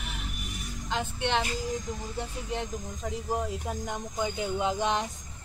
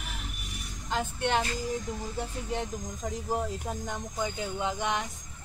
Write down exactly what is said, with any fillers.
আজকে আমি ডুমুর গাছে গিয়ে ডুমুর ফাড়িব। এটার নাম কয় ডেউয়া গাছ।